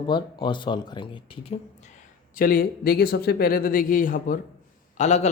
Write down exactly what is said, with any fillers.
पर और सॉल्व करेंगे। ठीक है, चलिए देखिए सबसे पहले तो देखिए यहाँ पर अलग अलग